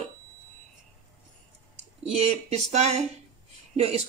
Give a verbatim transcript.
ये पिस्ता है जो इस